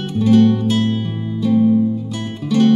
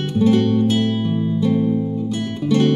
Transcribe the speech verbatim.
(no speech)